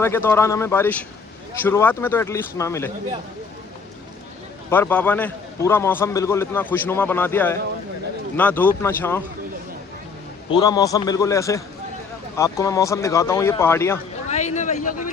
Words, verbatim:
के दौरान हमें बारिश शुरुआत में तो एटलीस्ट ना मिले, पर पापा ने पूरा मौसम बिल्कुल इतना खुशनुमा बना दिया है, ना धूप ना छाँव, पूरा मौसम बिल्कुल ऐसे। आपको मैं मौसम दिखाता हूँ, ये पहाड़ियाँ